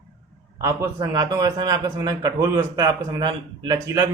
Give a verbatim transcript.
आपको संघातों का समय आपका संविधान कठोर भी हो सकता है, आपका संविधान लचीला भी